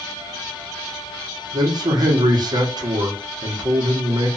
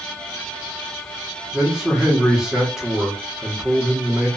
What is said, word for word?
Then Sir Henry set to work and told him to make